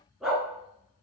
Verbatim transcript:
(no speech)